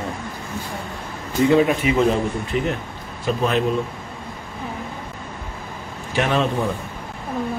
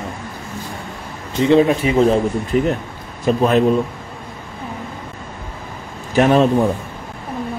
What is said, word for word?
ठीक है बेटा, ठीक हो जाओगे तुम, ठीक है। सबको हाय बोलो। क्या नाम है तुम्हारा?